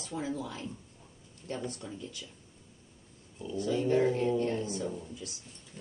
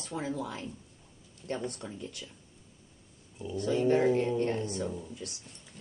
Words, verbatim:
last one in line, the devil's going to get you. Oh. So you better, yeah, so just...